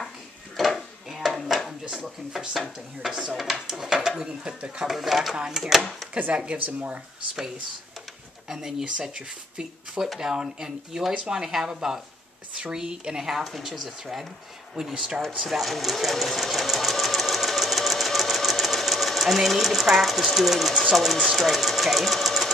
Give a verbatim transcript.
And I'm just looking for something here to sew with. Okay, we can put the cover back on here because that gives them more space. And then you set your feet, foot down, and you always want to have about three and a half inches of thread when you start, so that way the thread doesn't jump off. And they need to practice doing it sewing straight, okay?